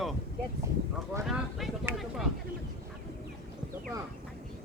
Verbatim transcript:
Gets. Ako na. Ito pa, ito pa. Ito pa.